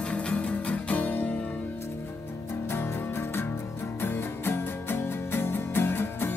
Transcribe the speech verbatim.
(no speech)